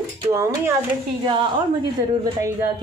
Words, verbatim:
दुआओं में याद रखिएगा और मुझे ज़रूर बताइएगा कि